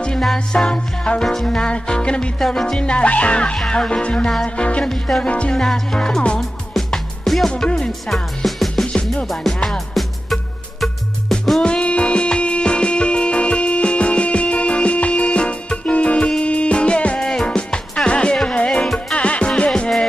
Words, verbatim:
Original sound, original, gonna be the original sound, original, gonna be the original. Come on, we have a ruling sound, you should know by now.